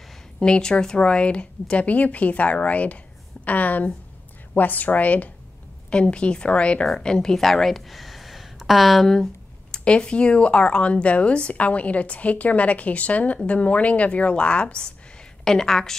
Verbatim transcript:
Nature-Throid, W P-Thyroid, um, Westroid, N P-Throid or N P-Thyroid. Um, if you are on those, I want you to take your medication the morning of your labs and actually